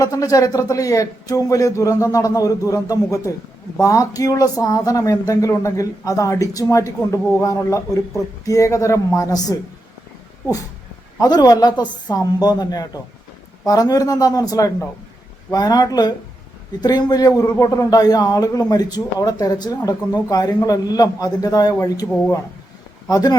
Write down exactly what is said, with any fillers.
കേരളത്തിന്റെ ചരിത്രത്തിൽ ഏറ്റവും വലിയ ദുരന്തം നടന്ന ഒരു ദുരന്ത മുഖത്ത് ബാക്കിയുള്ള സാധനം എന്തെങ്കിലും ഉണ്ടെങ്കിൽ അത് അടിച്ചു മാറ്റി കൊണ്ടുപോകാനുള്ള ഒരു പ്രത്യേകതരം മനസ്സ്, ഉഫ്, അതൊരു വല്ലാത്ത സംഭവം തന്നെ കേട്ടോ. പറഞ്ഞു വരുന്നത് എന്താന്ന് മനസ്സിലായിട്ടുണ്ടാവും. വയനാട്ടില് ഇത്രയും വലിയ ഉരുൾപൊട്ടലുണ്ടായി, ആളുകൾ മരിച്ചു, അവിടെ തെരച്ചിൽ നടക്കുന്നു, കാര്യങ്ങളെല്ലാം അതിൻ്റെതായ വഴിക്ക് പോവുകയാണ്. അതിന്